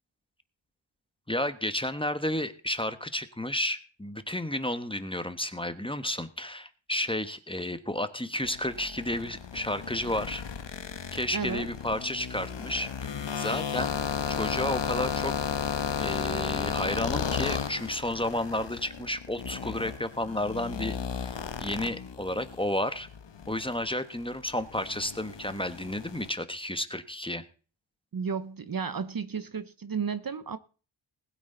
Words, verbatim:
Ya geçenlerde bir şarkı çıkmış. Bütün gün onu dinliyorum Simay, biliyor musun? Şey e, bu Ati iki yüz kırk iki diye bir şarkıcı var. Hı Keşke hı. diye bir parça çıkartmış. Zaten çocuğa o kadar çok e, hayranım ki, çünkü son zamanlarda çıkmış old school rap yapanlardan bir yeni olarak o var. O yüzden acayip dinliyorum. Son parçası da mükemmel. Dinledin mi hiç Ati iki yüz kırk ikiyi? Yok, yani Ati iki yüz kırk iki dinledim ama